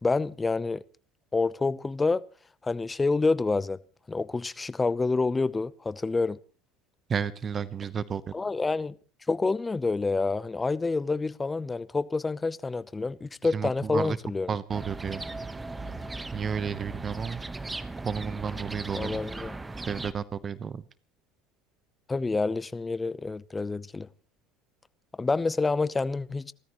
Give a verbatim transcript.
Ben yani ortaokulda hani şey oluyordu bazen. Hani okul çıkışı kavgaları oluyordu, hatırlıyorum. Evet, illa ki bizde de oluyor. Ama yani çok olmuyordu öyle ya. Hani ayda yılda bir falan da hani toplasan kaç tane hatırlıyorum? Üç dört Bizim tane falan okullarda çok hatırlıyorum. fazla oluyordu ya. Niye öyleydi bilmiyorum ama konumundan dolayı da olabilir. Olabilir. Çevreden dolayı da olabilir. Tabii yerleşim yeri evet biraz etkili. Ben mesela ama kendim hiç